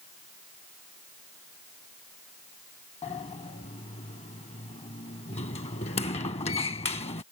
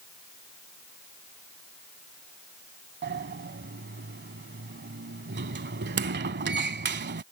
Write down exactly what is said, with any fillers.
(no speech)